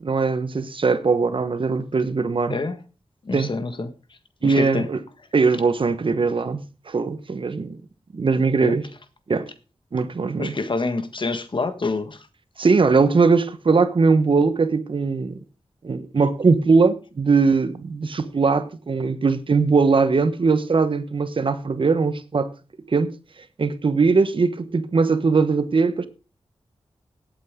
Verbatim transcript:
Não é, não sei se já é para o ou não, mas é depois de Beira-Mar. É? Não Sim. sei, não sei. E, é, e os bolos são incríveis lá. Foram, foram mesmo, mesmo incríveis. Yeah. Muito bons. Mas que fazem tipo cenas de chocolate? Ou... Sim, olha, a última vez que fui lá comi um bolo que é tipo um, um, uma cúpula de, de chocolate com, e depois tem bolo lá dentro e eles trazem-te uma cena a ferver, um chocolate quente, em que tu viras e aquilo tipo começa tudo a derreter. Depois...